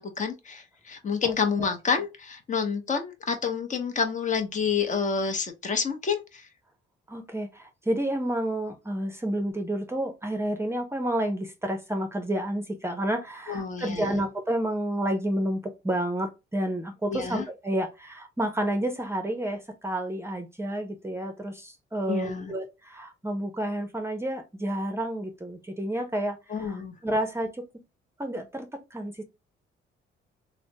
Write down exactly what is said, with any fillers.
Bukan, mungkin kamu makan, nonton, atau mungkin kamu lagi, eee, stres mungkin? Oke, jadi emang, eee, sebelum tidur tuh akhir-akhir ini aku emang lagi stres sama kerjaan sih, Kak, karena Oh, kerjaan ya. aku tuh emang lagi menumpuk banget dan aku tuh Ya. sampai kayak makan aja sehari kayak sekali aja gitu ya, terus, eee, Iya. buat ngebuka handphone aja jarang gitu. Jadinya kayak Oh. ngerasa cukup agak tertekan sih.